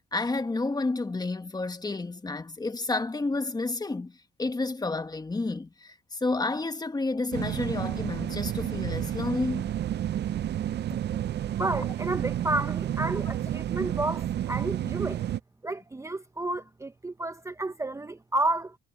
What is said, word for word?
I had no one to blame for stealing snacks. If something was missing, it was probably me. So I used to create this imaginary arguments just to feel less lonely. But in a big family, any achievement was any viewing. Like you score eighty percent and suddenly all